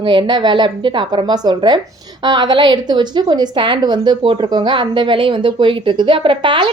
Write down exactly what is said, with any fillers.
அங்கே என்ன வேலை அப்படின்ட்டு நான் அப்புறமா சொல்கிறேன். அதெல்லாம் எடுத்து வச்சுட்டு கொஞ்சம் ஸ்டாண்டு வந்து போட்டிருக்கோங்க. அந்த வேலையும் வந்து போய்கிட்டு இருக்குது. அப்புறம் பேலட்